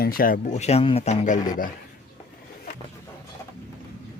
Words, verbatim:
Yan siya, buo siyang natanggal, di ba?